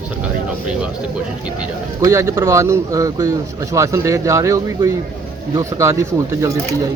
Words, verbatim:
ਸਰਕਾਰੀ ਨੌਕਰੀ ਵਾਸਤੇ ਕੋਸ਼ਿਸ਼ ਕੀਤੀ ਜਾ ਰਹੀ ਹੈ। ਕੋਈ ਅੱਜ ਪਰਿਵਾਰ ਨੂੰ ਕੋਈ ਆਸ਼ਵਾਸਨ ਦੇ ਜਾ ਰਹੇ ਹੋ ਵੀ ਕੋਈ ਜੋ ਸਰਕਾਰ ਦੀ ਸਹੂਲਤ ਜਲਦੀ ਦਿੱਤੀ ਜਾਏ?